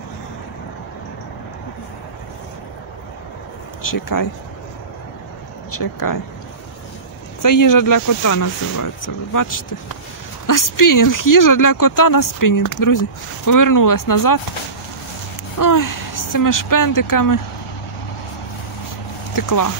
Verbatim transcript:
Чекай. Чекай. Це їжа для кота називається, ви бачите? На спінінг. Їжа для кота на спінінг, друзі. Повернулась назад. Ой, з цими шпендиками. Текла.